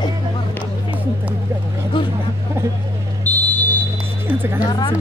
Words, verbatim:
Jarang